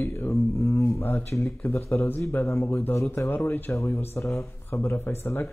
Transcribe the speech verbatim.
چې لیک درته راځي باید هغوی دارو ته ور وړئ چې هغوی ورسره خبره فیصله